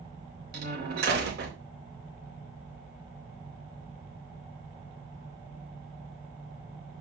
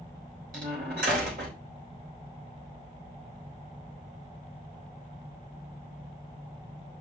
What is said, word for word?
(no speech)